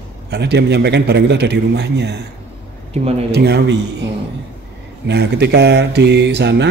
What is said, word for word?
Karena dia menyampaikan barang itu ada di rumahnya. Di mana itu? Di Ngawi. Hmm. Nah, ketika di sana